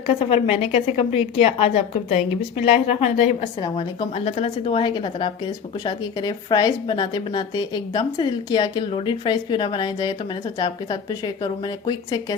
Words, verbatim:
का सफ़र मैंने कैसे कंप्लीट किया आज आपको बताएंगे। बिस्मिल्लाहिर्रहमानिर्रहीम, अस्सलाम वालेकुम। अल्लाह ताला से दुआ है कि अल्लाह ताला आपके रिज़्क़ में कुशादगी करे। फ़्राइज़ बनाते बनाते एकदम से दिल किया कि लोडेड फ़्राइज़ क्यों ना बनाए जाए, तो मैंने सोचा आपके साथ भी शेयर करूँ मैंने क्विक से कैसे